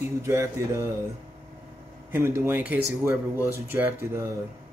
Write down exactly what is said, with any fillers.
who drafted uh him and Dwayne Casey, whoever it was who drafted uh